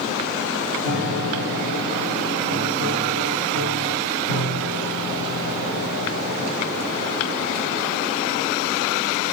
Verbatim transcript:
(no speech)